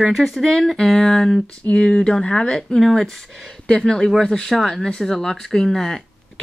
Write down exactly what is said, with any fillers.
you're interested in and you don't have it, you know, it's definitely worth a shot. And this is a lock screen that